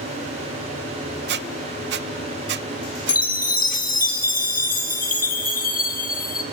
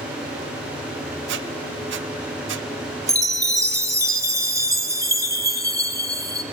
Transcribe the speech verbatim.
(no speech)